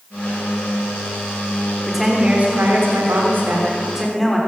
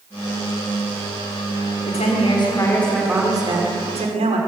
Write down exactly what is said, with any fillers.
For ten years prior to my father's death, he took no